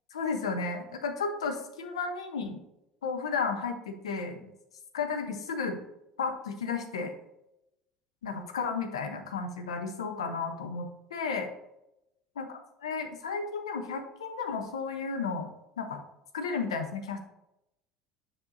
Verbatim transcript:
そうですよね。だからちょっと隙間に、こう普段入ってて、使えた時すぐパッと引き出して、なんか使うみたいな感じがありそうかなと思って、なんかそれ、最近でもひゃっ均でもそういうの、なんか作れるみたいですね。キャ